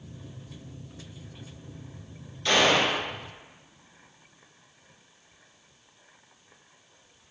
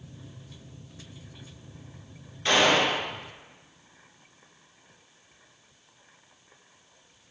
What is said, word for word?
(no speech)